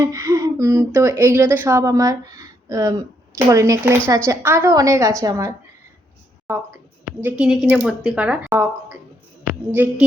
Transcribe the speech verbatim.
তো এইগুলোতে সব আমার কি বলে নেকলেস আছে, আরও অনেক আছে আমার যে কিনে কিনে ভর্তি করা, যে